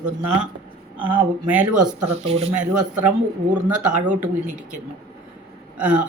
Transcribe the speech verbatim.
ുന്ന ആ മേൽവസ്ത്രത്തോട് മേൽവസ്ത്രം ഊർന്ന് താഴോട്ട് വീണിരിക്കുന്നു.